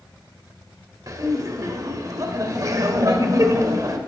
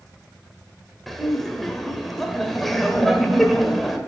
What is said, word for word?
(no speech)